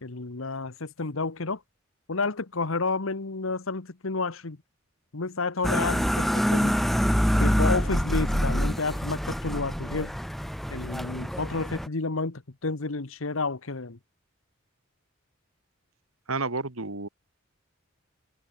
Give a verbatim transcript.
السيستم ده وكده، ونقلت القاهرة من سنة اتنين وعشرين، ومن ساعتها وانا قاعد في اوفيس بيت، يعني انت قاعد في مكتب طول الوقت، غير يعني الفترة اللي فاتت دي لما انت كنت تنزل الشارع وكده يعني. انا برضو